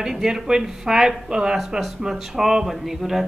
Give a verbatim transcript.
zero point five को आसपासमा छ भन्ने कुरा